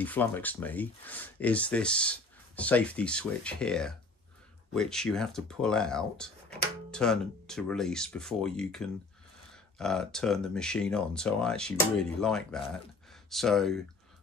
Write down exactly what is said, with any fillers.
flummoxed me is this safety switch here, which you have to pull out, turn to release before you can uh, turn the machine on. So I actually really like that. So